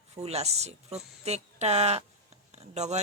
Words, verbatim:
ফুল আসছে, প্রত্যেকটা ডগায়